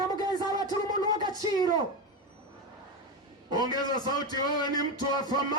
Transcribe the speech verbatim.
mugenzi wacu umuntu w'agaciro. Ongeza sauti, wewe ni mtu wa thamani.